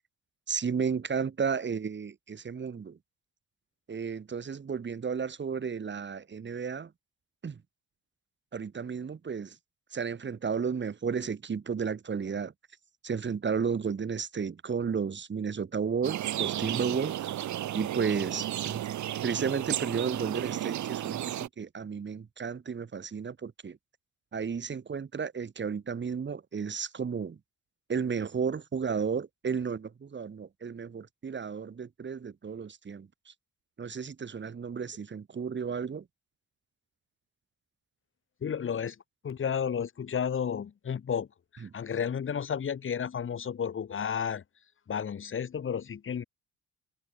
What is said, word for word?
Sí me encanta eh, ese mundo. Eh, entonces, volviendo a hablar sobre la N B A, ahorita mismo pues se han enfrentado los mejores equipos de la actualidad. Se enfrentaron los Golden State con los Minnesota Wolves, los Timberwolves, y pues tristemente perdió los Golden State, que es un equipo que a mí me encanta y me fascina porque ahí se encuentra el que ahorita mismo es como el mejor jugador, el no, el mejor jugador, no, el mejor tirador de tres de todos los tiempos. No sé si te suena el nombre de Stephen Curry o algo. Sí, lo, lo he escuchado, lo he escuchado un poco, aunque realmente no sabía que era famoso por jugar baloncesto, pero sí que el